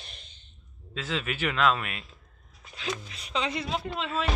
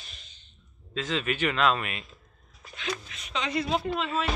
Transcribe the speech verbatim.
This is a video now, mate. Oh, he's walking behind.